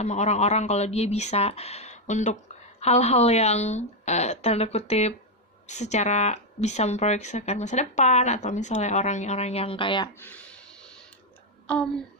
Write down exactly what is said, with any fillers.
sama orang-orang kalau dia bisa untuk hal-hal yang uh, tanda kutip secara bisa memproyeksikan masa depan, atau misalnya orang-orang yang kayak um,